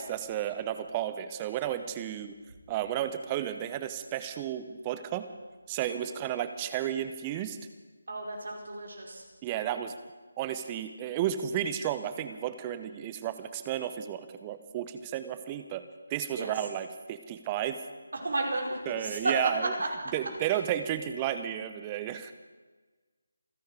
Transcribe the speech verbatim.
That's a, another part of it. So when I went to uh, when I went to Poland, they had a special vodka. So it was kind of like cherry infused. Oh, that sounds delicious. Yeah, that was honestly, it was really strong. I think vodka in the is roughly like Smirnoff is what, like forty percent roughly, but this was around like fifty-five. Oh my goodness. So yeah, they, they don't take drinking lightly over there.